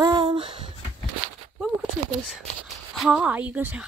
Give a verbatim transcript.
Um, what are we gonna do this? Hi, you guys say